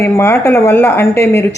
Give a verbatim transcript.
మీ మాటల వల్ల అంటే మీరు